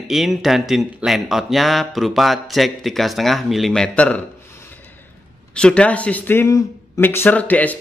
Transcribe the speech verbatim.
in dan di layoutnya berupa jack tiga koma lima milimeter. Sudah sistem mixer D S